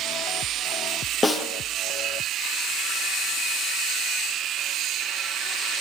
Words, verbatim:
(no speech)